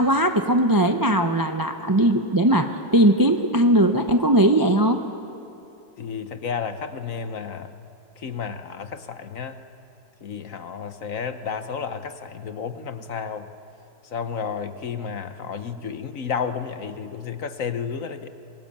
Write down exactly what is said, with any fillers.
quá thì không thể nào là là đi để mà tìm kiếm thức ăn được á, em có nghĩ vậy không? Thì thật ra là khách bên em là khi mà ở khách sạn á thì họ sẽ đa số là ở khách sạn từ bốn đến năm sao, xong rồi khi mà họ di chuyển đi đâu cũng vậy thì cũng sẽ có xe đưa rước đó chị.